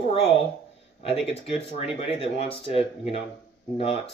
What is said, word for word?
Overall, I think it's good for anybody that wants to, you know, not